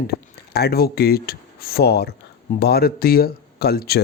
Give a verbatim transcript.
and advocate for Bharatiya culture.